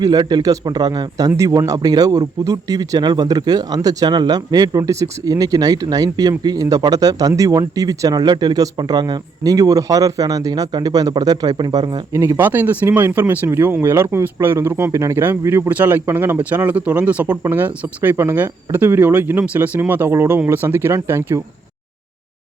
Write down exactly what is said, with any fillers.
டிவியில் டெலிகாஸ்ட் பண்ணுறாங்க. தந்தி ஒன் அப்படிங்கிற ஒரு புது டிவி சேனல் வந்திருக்கு. அந்த சேனலில் மே டுவெண்ட்டி சிக்ஸ் இன்னைக்கு நைட் நைன் பிஎம்க்கு இந்த படத்தை தந்தி ஒன் டிவி சேனலில் டெலிகாஸ்ட் பண்ணுறாங்க. நீங்கள் ஒரு ஹாரர் ஃபேனாக இருந்தீங்கன்னா கண்டிப்பாக இந்த படத்தை ட்ரை பண்ணி பாருங்க. இன்னைக்கு பார்த்த இந்த சினிமா இன்ஃபர்மேஷன் வீடியோ உங்கள் எல்லாருக்கும் யூஸ்ஃபுல்லாக இருந்திருக்கும் அப்படின்னு நினைக்கிறேன். வீடியோ பிடிச்சா லைக் பண்ணுங்க, நம்ம சேனலுக்கு தொடர்ந்து சப்போர்ட் பண்ணுங்க, சப்ஸ்கிரைப் பண்ணுங்க. அடுத்த வீடியோவில் இன்னும் சில சினிமா தகவலோட உங்களை சந்திக்கிறேன். தேங்க்யூ.